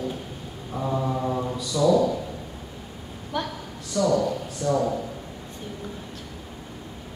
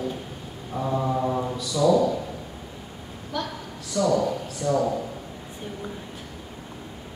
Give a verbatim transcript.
Uh, soul? What? Soul. Soul.